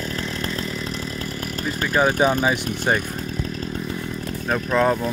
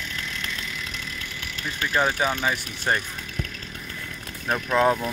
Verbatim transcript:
At least we got it down nice and safe. No problem.